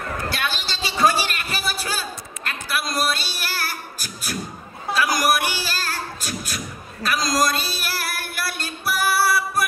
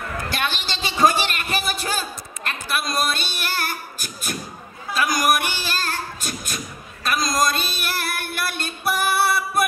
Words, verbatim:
জালি দেখি খোঁজে রাখে গছ এক কমরিয়া কমরিয়া কমরিয়া ললিপপ